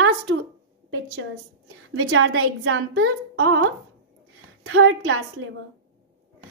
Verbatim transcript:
last two pictures, which are the examples of third class liver.